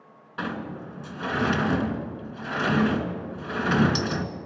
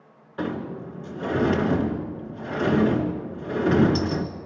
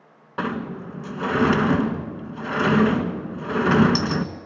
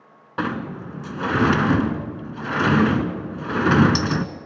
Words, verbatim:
(no speech)